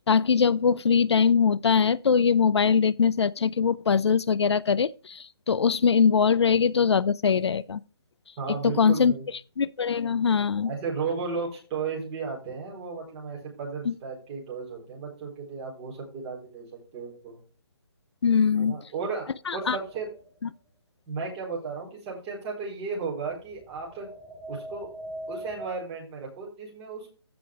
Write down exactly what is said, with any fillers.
ताकि जब वो फ्री टाइम होता है तो ये मोबाइल देखने से अच्छा कि वो पजल्स वगैरह करे, तो उसमें इन्वॉल्व रहेगी तो ज्यादा सही रहेगा। हाँ एक तो बिल्कुल। कंसंट्रेशन भी बढ़ेगा। हाँ। ऐसे रोबोलोक टॉयज भी आते हैं, वो मतलब ऐसे पजल्स टाइप के ही टॉयज होते हैं बच्चों के लिए, आप वो सब भी ला के दे सकते हो उनको। है हम्म। ना। और अच्छा और आप। सबसे, मैं क्या बता रहा हूँ कि सबसे अच्छा तो ये होगा कि आप उसको उस एनवायरनमेंट में रखो जिसमें उस